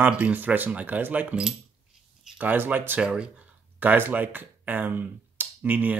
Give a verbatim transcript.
not being threatened like guys like me, guys like Terry, guys like um, Nini